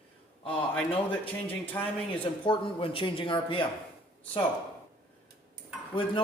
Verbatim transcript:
Uh, I know that changing timing is important when changing R P M. So, with no